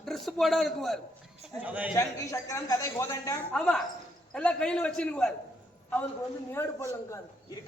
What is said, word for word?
Dress போட இருக்குவார். சங்கி சக்கரம் கதை கோதண்டம் ஆமா எல்லாம் கையில வச்சுக்குவார். அவருக்கு வந்து மேடு பள்ளம் காது